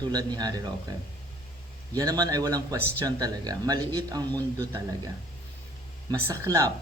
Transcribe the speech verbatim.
tulad ni Harry Roque. Yan naman ay walang question talaga. Maliit ang mundo talaga. Masaklap